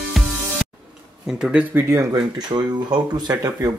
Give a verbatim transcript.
In today's video, I'm going to show you how to set up your